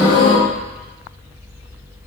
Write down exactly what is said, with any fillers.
(no speech)